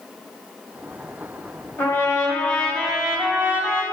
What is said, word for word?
(no speech)